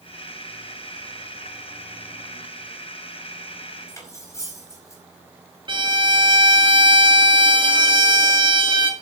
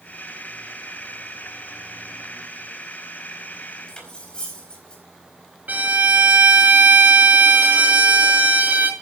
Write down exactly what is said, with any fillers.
(no speech)